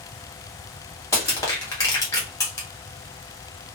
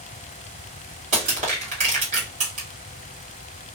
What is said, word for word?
(no speech)